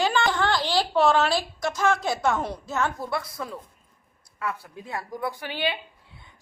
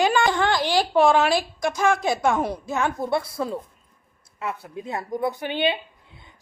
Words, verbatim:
मैं यहाँ एक पौराणिक कथा कहता हूँ, ध्यान पूर्वक सुनो। आप सब भी ध्यान पूर्वक सुनिए।